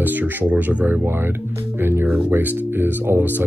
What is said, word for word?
Your shoulders are very wide and your waist is all of a sudden